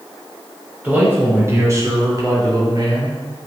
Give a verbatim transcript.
"Delightful, my dear sir," replied the old man.